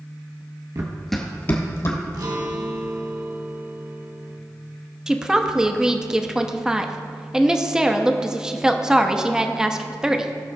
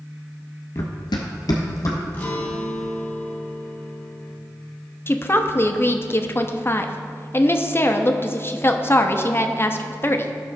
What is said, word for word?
She promptly agreed to give twenty-five, and Miss Sarah looked as if she felt sorry she hadn't asked for thirty.